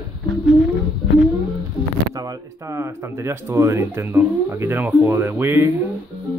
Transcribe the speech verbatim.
Esta, esta estantería es todo de Nintendo. Aquí tenemos juegos de Wii,